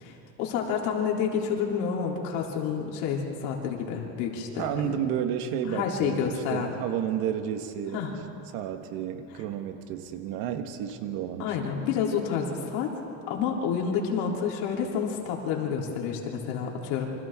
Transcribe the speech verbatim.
O saatler tam ne diye geçiyordur bilmiyorum ama bu Casio'nun şey saatleri gibi büyük Ha, işte. Anladım, böyle şey Her şeyi baktın işte gösteren. havanın derecesi, Hah, saati, kronometresi, bunlar hepsi içinde olan bir şey. aynen. Biraz o tarz bir saat. Ama oyundaki mantığı şöyle sana statlarını gösteriyor işte mesela atıyorum.